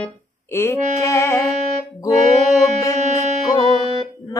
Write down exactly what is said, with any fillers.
एक गोविंद को